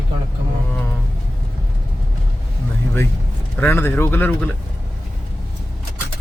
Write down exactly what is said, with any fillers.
ਕਣਕ ਨਹੀਂ ਬਈ ਰਹਿਣ ਦੇ, ਰੋਕ ਲੈ ਰੋਕ ਲੈ